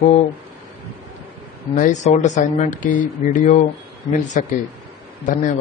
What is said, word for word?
को नई solved assignment की वीडियो मिल सके। धन्यवाद।